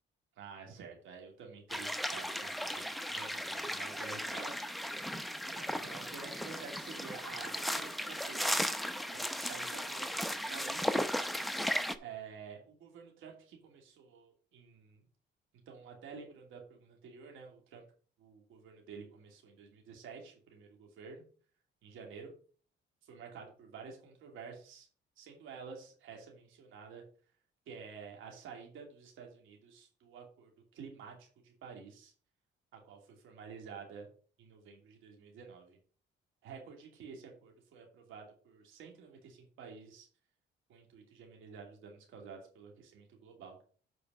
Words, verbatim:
Ah, é certo. É, eu também tenho isso aqui. É, o governo Trump que começou em... Então, até lembrando da pergunta anterior, né? O Trump, o governo dele começou em dois mil e dezessete, o primeiro governo, em janeiro. Foi marcado por várias controvérsias, sendo elas essa mencionada, que é a saída dos Estados Unidos do Acordo Climático de Paris, a qual foi formalizada em novembro de dois mil e dezenove. Recorde que esse acordo foi aprovado por cento e noventa e cinco países com o intuito de amenizar os danos causados pelo aquecimento global.